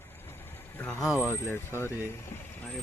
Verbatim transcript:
दहा वाजले सॉरी. आणि